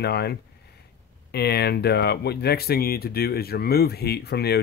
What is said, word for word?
nine. And uh, what the next thing you need to do is remove heat from the O